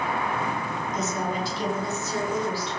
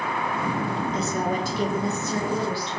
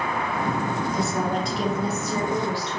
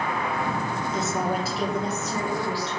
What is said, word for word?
This guy went to give the necessary orders to